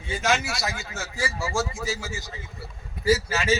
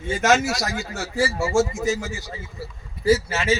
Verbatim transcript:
वेदांनी सांगितलं, तेच भगवद्गीतेमध्ये सांगितलं, तेच ज्ञानेश्वर